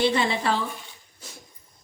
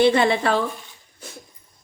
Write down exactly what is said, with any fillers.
हे घालत आहो